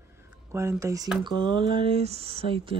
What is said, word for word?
cuarenta y cinco dólares. Ahí tiene